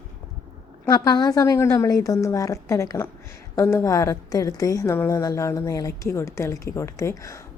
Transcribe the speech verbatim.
അപ്പോൾ ആ സമയം കൊണ്ട് നമ്മൾ ഇതൊന്ന് വറുത്തെടുക്കണം. ഒന്ന് വറുത്തെടുത്ത് നമ്മൾ നല്ലോണം ഇളക്കി കൊടുത്ത് ഇളക്കി കൊടുത്ത്